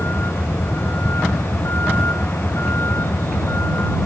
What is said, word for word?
(no speech)